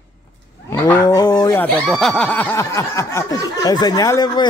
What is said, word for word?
Uy, ya te puedo. Enseñale, pues.